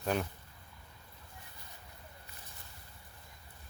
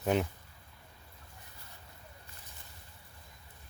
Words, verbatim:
Sana.